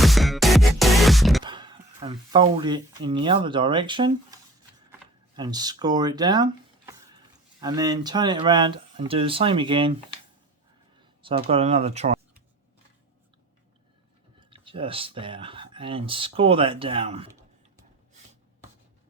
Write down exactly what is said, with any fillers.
and fold it in the other direction and score it down, and then turn it around and do the same again. So I've got another triangle just there, and score that down.